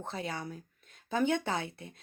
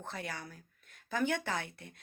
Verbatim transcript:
кухарями. Пам'ятайте,